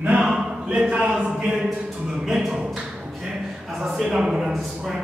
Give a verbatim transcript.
Now, let us get to the method, okay? As I said, I'm going to describe